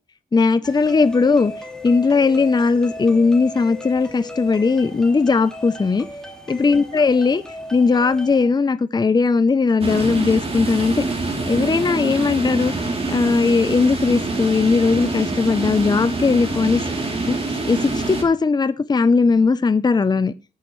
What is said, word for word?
నేచురల్‌గా ఇప్పుడు ఇంట్లో ఎళ్లి నాలుగు ఇన్ని సంవత్సరాలు కష్టపడింది జాబ్ కోసమే. ఇప్పుడు ఇంట్లో ఎళ్లి నేను జాబ్ జేయను. నాకొక ఐడియా ఉంది. నేను అది డెవలప్ జేసుకుంటానంటే ఎవరైనా ఏమంటారు? ఆహ్, ఎ ఎందుకు రిస్క్? ఇన్ని రోజులు కష్టపడ్డావు జాబ్‌కే ఎళ్ళిపో అని స్ హ్మ్. ఈ సిక్స్టీ పర్సెంట్ వరకు ఫ్యామిలీ మెంబర్స్ అంటారు అలానే.